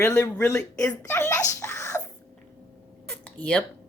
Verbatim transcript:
really, really is delicious. Yep.